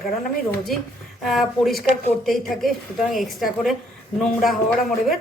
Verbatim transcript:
কারণ আমি রোজই পরিষ্কার করতেই থাকি, সুতরাং এক্সট্রা করে নোংরা হওয়ার আমার এবার